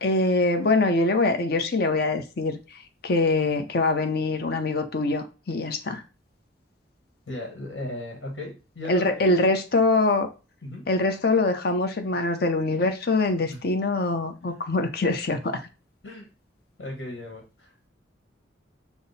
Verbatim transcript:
Eh, bueno, yo le voy a- yo sí le voy a decir que, que va a venir un amigo tuyo y ya está. Ya, eh, ok, ya El, re- lo... el resto, Ujú. el resto lo dejamos en manos del universo, del destino o, o como lo quieras llamar. Ok, ya, bueno.